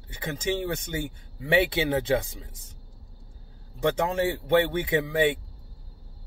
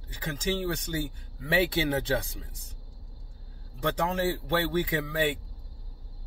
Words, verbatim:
continuously making adjustments. But the only way we can make